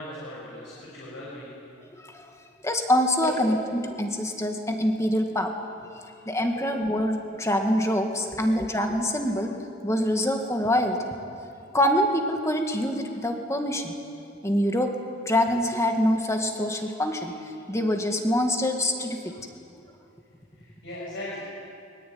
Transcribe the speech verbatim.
There's also a connection to ancestors and imperial power. The emperor wore dragon robes, and the dragon symbol was reserved for royalty. Common people couldn't use it without permission. In Europe, dragons had no such social function, they were just monsters to defeat. Yeah, exactly.